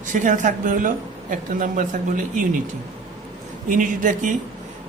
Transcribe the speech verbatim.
সেখানে থাকবে হলো একটা নাম্বার থাকবে হলো ইউনিটি। ইউনিটিটা কি?